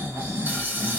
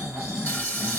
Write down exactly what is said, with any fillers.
(no speech)